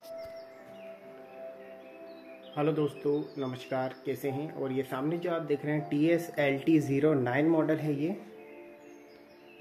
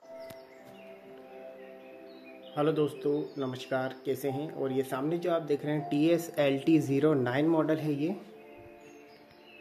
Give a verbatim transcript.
Hello दोस्तों, नमस्कार। कैसे हैं? और ये सामने जो आप देख रहे हैं T S L T zero nine model है। ये